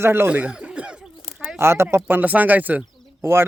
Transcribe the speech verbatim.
झाड लावले का? आता पप्पांना सांगायचं वाढ